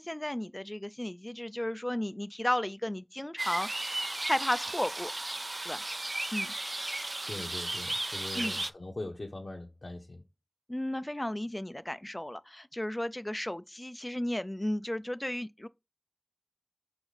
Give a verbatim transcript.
现在你的这个心理机制就是说你你提到了一个你经常害怕错过，是吧？嗯。对对对，就嗯。是可能会有这方面儿的担心。嗯，那非常理解你的感受了。就是说这个手机其实你也嗯，就是就对于如